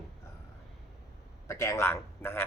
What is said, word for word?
ตะแกรงหลังนะฮะ